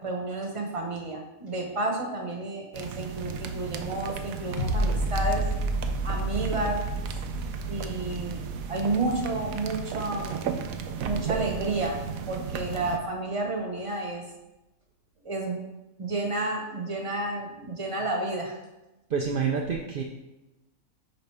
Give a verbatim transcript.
reuniones en familia. De paso también eh, se incluye, incluyemos, incluimos amistades, amigas, y hay mucho, mucho, mucha alegría porque la familia reunida es, es llena, llena, llena la vida. Pues imagínate que